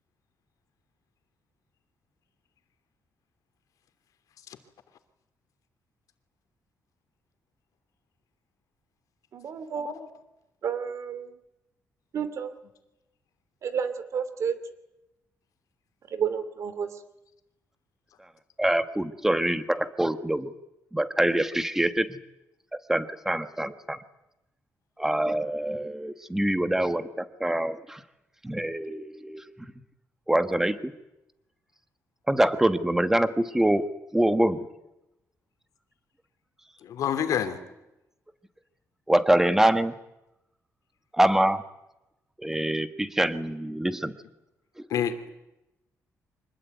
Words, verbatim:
Mbongo, um, Pluto, headlines are posted. Karibu na utongozi. Uh, food, sorry, nilipata call kidogo, but highly appreciated. Asante sana sana sana. Uh, sijui wadau wanataka eh, kuanza na ipi? Kwanza Kutoni, tumemalizana kuhusu huo ugomvi. Ugomvi gani? Wa tarehe nane ama eh, picha ni listen. Ni